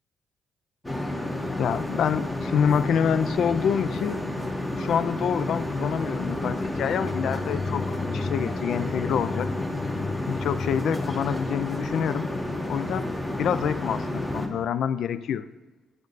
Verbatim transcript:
Ya ben şimdi makine mühendisi olduğum için şu anda doğrudan kullanamıyorum yapay zekayı ama ileride çok iç içe geçecek, entegre olacak. Birçok şeyde kullanabileceğimizi düşünüyorum. O yüzden biraz zayıfım aslında şu anda. Öğrenmem gerekiyor.